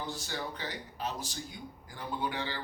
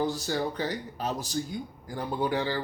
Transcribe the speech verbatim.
and say, okay, I will see you, and I'm going to go down there